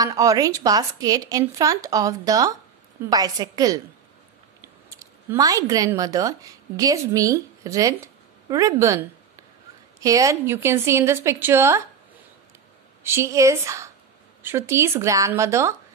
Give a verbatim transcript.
an orange basket in front of the bicycle. My grandmother gives me red ribbon. Here you can see in this picture, she is Shruti's grandmother.